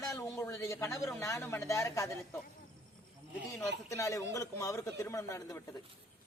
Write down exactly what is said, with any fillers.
உங்களுடைய கணவரும் நானும் மனதார காதலித்தோம். திடீர்னு வசத்தினாலே உங்களுக்கும் அவருக்கு திருமணம் நடந்து விட்டது.